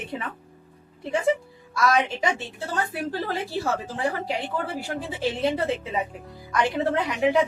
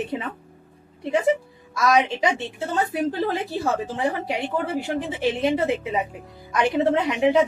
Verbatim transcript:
দেখে নাও, ঠিক আছে। আর এটা দেখতে তোমার সিম্পল হলে কি হবে, তোমরা যখন ক্যারি করবে ভীষণ কিন্তু এলিগেন্টও দেখতে লাগবে। আর এখানে তোমরা হ্যান্ডেলটা